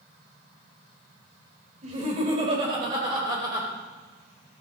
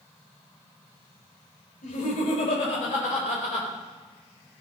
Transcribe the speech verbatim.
(no speech)